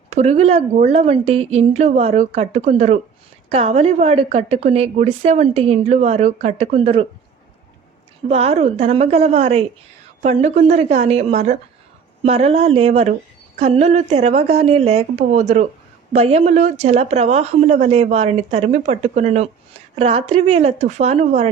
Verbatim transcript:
పురుగుల గూళ్ళ వంటి ఇండ్లు వారు కట్టుకుందరు. కావలివాడు కట్టుకునే గుడిసె వంటి ఇండ్లు వారు కట్టుకుందరు. వారు ధనమగలవారై పండుకుందరు కానీ మర మరలా లేవరు. కన్నులు తెరవగానే లేకపోదురు. భయములు జల ప్రవాహముల వలె వారిని తరిమి పట్టుకును. రాత్రివేళ తుఫాను వారిని